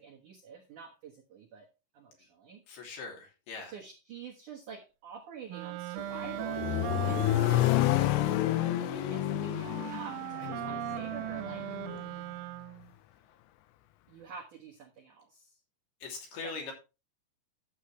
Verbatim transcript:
and abusive, not physically, but emotionally. For sure. Yeah. So she's just like operating on survival. And I just want to say to her, like, you have to do something else. It's clearly not.